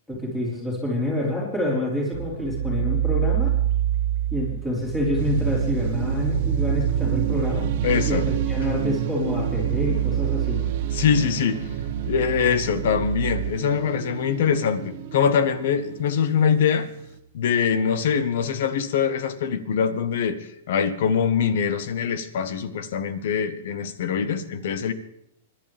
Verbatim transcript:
lo que tú dices, los ponían a hibernar, pero además de eso como que les ponían un programa y entonces ellos mientras hibernaban iban escuchando el programa. Eso. Y tenían artes como A T V y cosas así. Sí, sí, sí. Eso también, eso me parece muy interesante. Como también me, me surgió una idea de, no sé, no sé si has visto esas películas donde hay como mineros en el espacio supuestamente en esteroides, entonces el